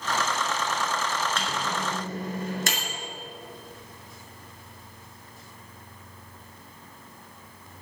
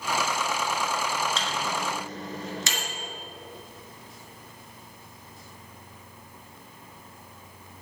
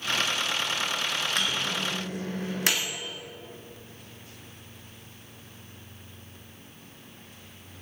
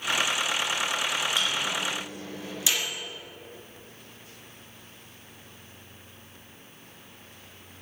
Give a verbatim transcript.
(no speech)